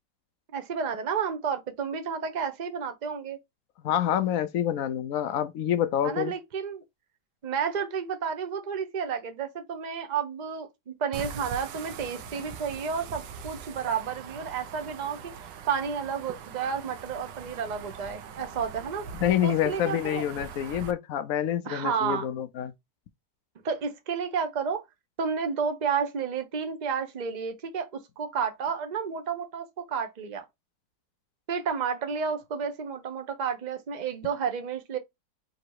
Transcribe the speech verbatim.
ऐसे ही बनाते ना आमतौर पे, तुम भी जहां तक है ऐसे ही बनाते होंगे। हाँ हाँ, मैं ऐसे ही बना लूंगा। आप ये बताओ है ना, फिर। लेकिन मैं जो ट्रिक बता रही हूँ वो थोड़ी सी अलग है। जैसे तुम्हें अब पनीर खाना है, तुम्हें टेस्टी भी चाहिए और सब कुछ बराबर भी, और ऐसा भी ना हो कि पानी अलग हो जाए और मटर और पनीर अलग हो जाए, ऐसा होता है ना। नहीं तो नहीं, उसके लिए वैसा क्या भी नहीं करो, होना चाहिए, बट हाँ बैलेंस रहना चाहिए हाँ, दोनों का। तो इसके लिए क्या करो, तुमने दो प्याज ले लिए, तीन प्याज ले लिए, ठीक है, उसको काटा और ना मोटा मोटा उसको काट लिया। फिर टमाटर लिया, उसको भी ऐसे मोटा मोटा काट लिया, उसमें एक दो हरी मिर्च ले,